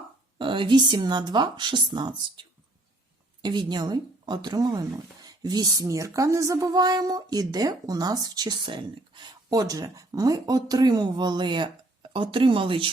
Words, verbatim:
вісім на два – шістнадцять. Відняли, отримали нуль. Вісьмірка, не забуваємо, іде у нас в чисельник. Отже, ми отримували, отримали